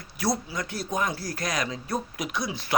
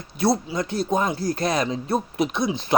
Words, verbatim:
ยุบนะที่กว้างที่แคบนะยุบจนขึ้น